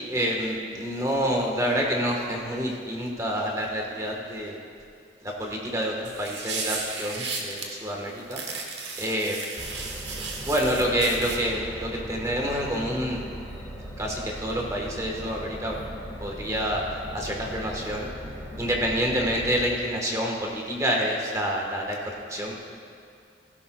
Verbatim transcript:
Eh, no, la verdad que no, es muy distinta a la realidad de la política de otros países de la región de Sudamérica. Eh, bueno, lo que, lo, que, lo que tenemos en común casi que todos los países de Sudamérica podría hacer la afirmación, independientemente de la inclinación política, es la, la, la corrupción.